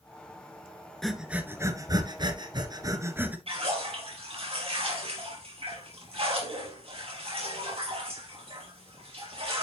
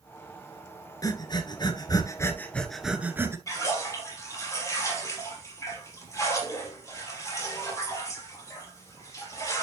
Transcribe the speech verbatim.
(no speech)